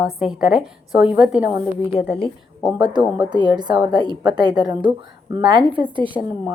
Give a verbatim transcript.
ಸ್ನೇಹಿತರೆ, ಸೊ ಇವತ್ತಿನ ಒಂದು ವಿಡಿಯೋದಲ್ಲಿ ಒಂಬತ್ತು ಒಂಬತ್ತು ಎರಡು ಸಾವಿರದ ಇಪ್ಪತ್ತೈದರಂದು ಮ್ಯಾನಿಫೆಸ್ಟೇಷನ್